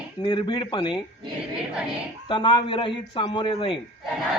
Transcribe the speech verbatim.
निर्भीडपणे तणावविरहित सामोरे जाईन